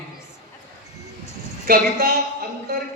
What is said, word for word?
कविता अंतर